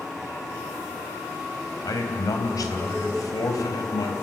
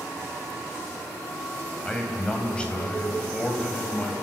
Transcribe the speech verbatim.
I acknowledge that I have forfeited my